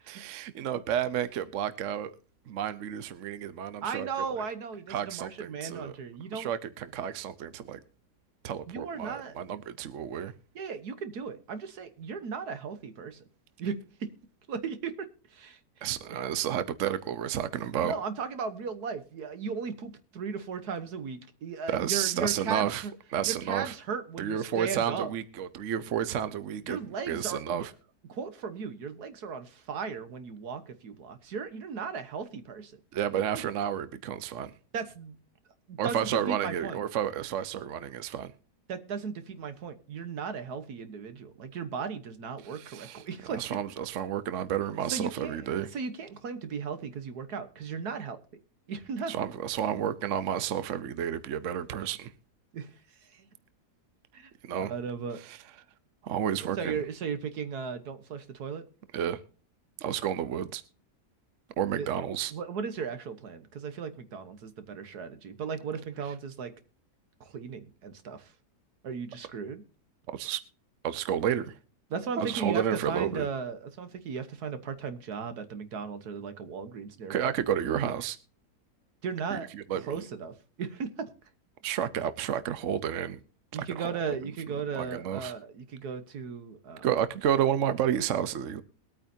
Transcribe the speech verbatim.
You know, Batman kept blackout mind readers from reading his mind. I'm sure I know, I, could, like, I know. Concoct the Martian Manhunter. To, you don't... I'm sure I could concoct something to like teleport my, not... my number two away. Yeah, you could do it. I'm just saying, you're not a healthy person. like you're... That's, uh, that's a hypothetical we're talking about. No, I'm talking about real life. Yeah, you only poop three to four times a week. Uh, that's your, that's your enough. Calves, that's enough. Hurt three or four times up. a week, or three or four times a week is enough. Quote from you: your legs are on fire when you walk a few blocks. You're you're not a healthy person. Yeah, but after an hour, it becomes fine. That's. Or if I start running it, or if I if I start running, it's fine. That doesn't defeat my point. You're not a healthy individual. Like, your body does not work correctly. Like, that's why I'm, that's why I'm working on bettering myself so every day. So you can't claim to be healthy because you work out, because you're not healthy. You're not. So I'm, that's why I'm working on myself every day to be a better person. You know? But, uh, but, always working. So you're, so you're picking uh, don't flush the toilet? Yeah. I'll just go in the woods. Or McDonald's. What, what is your actual plan? Because I feel like McDonald's is the better strategy. But, like, what if McDonald's is, like, cleaning and stuff? Are you just screwed? I'll just, I'll just go later. That's what I'm I'll thinking. You have to find a, that's what I'm thinking. You have to find a part-time job at the McDonald's or like a Walgreens nearby. Okay, I could go to your house. You're not you close me. enough. You're not... I'm sure I could, I'm sure I could hold it in. You could go to, you could go to, uh, you could go to. Uh... Go, I could go to one of my buddies' houses.